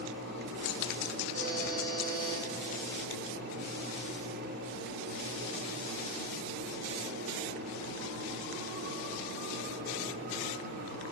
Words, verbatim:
(no speech)